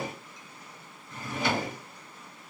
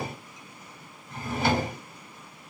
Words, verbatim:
(no speech)